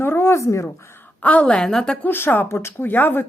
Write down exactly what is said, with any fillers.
розміру. Але на таку шапочку я використовую